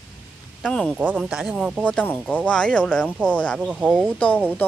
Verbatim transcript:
燈籠果咁大，聽我嗰棵燈籠果，哇！呢度兩棵，但不過好多好多。